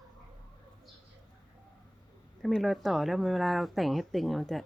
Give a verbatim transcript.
ถ้ามีรอยต่อแล้วเวลาเราแต่งให้ตึงมันจะ